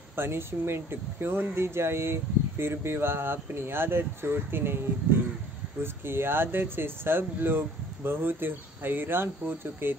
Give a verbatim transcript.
Punishment क्यों दी जाए, फिर भी वह अपनी आदत छोड़ती नहीं थी। उसकी आदत से सब लोग बहुत हैरान हो चुके